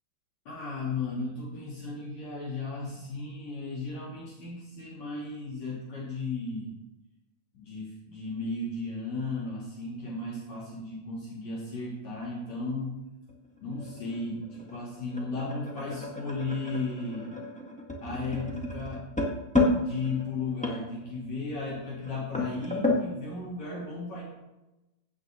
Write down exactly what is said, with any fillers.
Ah, mano, eu tô pensando em viajar assim. É, geralmente tem que ser mais época de, de, de meio de ano, assim, que é mais fácil de conseguir acertar. Então, não sei, tipo assim, não dá muito para escolher a época de ir pro lugar. Tem que ver a época que dá para ir e ver um lugar bom para ir.